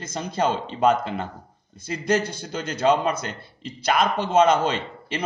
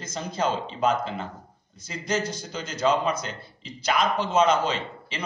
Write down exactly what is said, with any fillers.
જે સંખ્યા હોય એ બાદ કરી નાખો. સીધે જ સીધો જે જવાબ મળશે એ ચાર પગવાળા હોય એનો